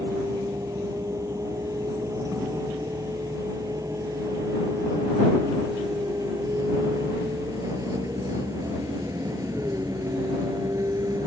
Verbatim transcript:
(no speech)